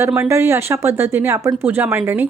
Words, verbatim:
तर मंडळी अशा पद्धतीने आपण पूजा मांडणी